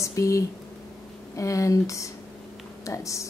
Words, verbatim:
U S B, and that's